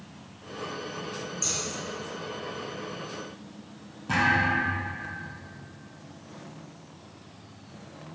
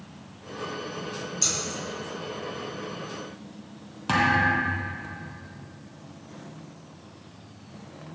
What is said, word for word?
(no speech)